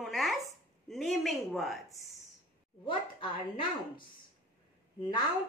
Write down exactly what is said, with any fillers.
known as naming words. What are nouns? Noun